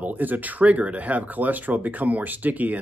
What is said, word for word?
is a trigger to have cholesterol become more sticky and